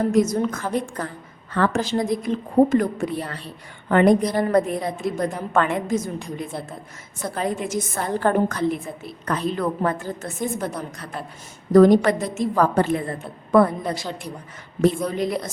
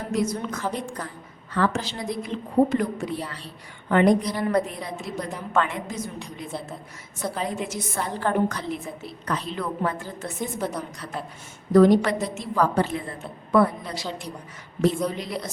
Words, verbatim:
भिजवून खावेत का? हा प्रश्न देखील खूप लोकप्रिय आहे. अनेक घरांमध्ये रात्री बदाम पाण्यात भिजवून ठेवले जातात. सकाळी त्याची साल काढून खाल्ली जाते. काही लोक मात्र तसेच बदाम खातात. दोन्ही पद्धती वापरल्या जातात. पण लक्षात ठेवा, भिजवलेले